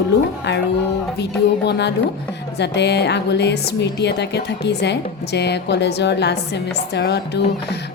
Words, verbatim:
ল'লোঁ আৰু ভিডিঅ' বনালোঁ যাতে আগলৈ স্মৃতি এটাকে থাকি যায় যে কলেজৰ লাষ্ট ছেমিষ্টাৰতো